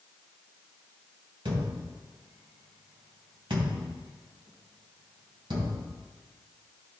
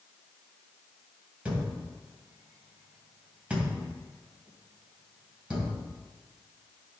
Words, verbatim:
(no speech)